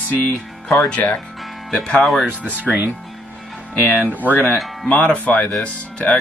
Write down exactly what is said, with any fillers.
C car jack that powers the screen, and we're going to modify this to